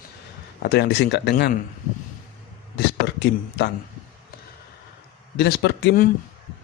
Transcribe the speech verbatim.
atau yang disingkat dengan Disperkim Tan. Dinas Perkim